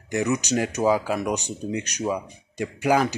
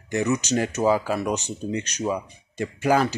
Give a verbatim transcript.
the root network, and also to make sure the plant